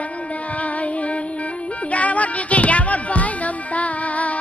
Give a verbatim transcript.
ได้อย่าวันนี้อย่าวันไฟน้ำตา